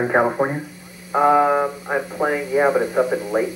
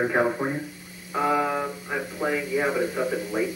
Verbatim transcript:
In California? Um, I'm playing, yeah, but it's up in Lake